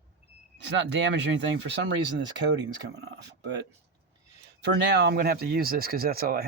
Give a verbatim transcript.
It's not damaged or anything. For some reason, this coating is coming off. But for now, I'm going to have to use this because that's all I have.